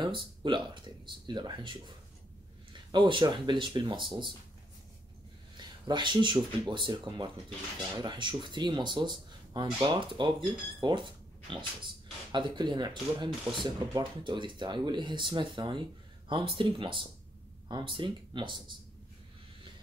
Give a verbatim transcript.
والارتريز اللي راح نشوفها. اول شيء راح نبلش بالمسلز. راح شو نشوف بالبوستيريور كومبارتمنت الثاني؟ راح نشوف ثلاثة muscles on part of the fourth muscles. هذه كلها نعتبرها من البوستيريور كومبارتمنت اوف ذا ثاي، واللي اسمها الثاني hamstring muscle. hamstring muscles.